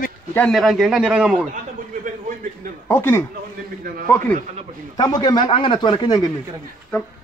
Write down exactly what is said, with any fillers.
Kan ne kan ngan ngan mo. Okini. Okini. Tambo ke man angana to na Kenya ngemi.